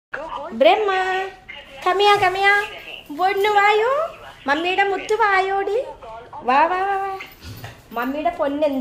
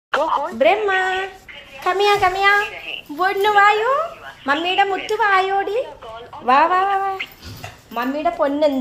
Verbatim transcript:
ബ്രഹ്മ കമ്മിയാ കമ്മിയാ പൊന്നു വായോ മമ്മിയുടെ മുത്തു വായോടി വാ വാ വാ വാ മമ്മിയുടെ പൊന്ന്